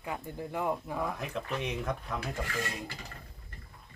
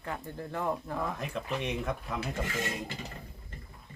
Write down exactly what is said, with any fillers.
กะโดยรอบเนาะให้กับตัวเองครับทำให้กับตัวเอง